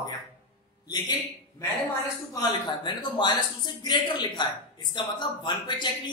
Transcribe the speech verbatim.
गया। लेकिन मैंने माइनस टू कहां लिखा है, मैंने तो माइनस टू से ग्रेटर लिखा है, इसका मतलब वन पे चेक नहीं